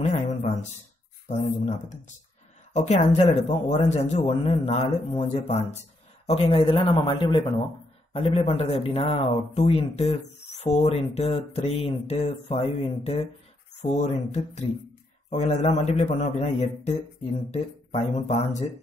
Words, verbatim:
I one பாஞ்சு பதினஞ்சு மூணு நாற்பத்தஞ்சு ஓகே அஞ்சால் எடுப்போம் ஓரஞ்சு அஞ்சு ஒன்று நாலு மூஞ்சு பாஞ்சு ஓகேங்க இதெல்லாம் நம்ம மல்டிப்ளை பண்ணுவோம் மல்டிப்ளை பண்ணுறது எப்படின்னா two into four into three into five into four into three ஓகேங்களா இதெல்லாம் மல்டிப்ளை பண்ணோம் அப்படின்னா எட்டு இன்ட்டு பதிமூணு பாஞ்சு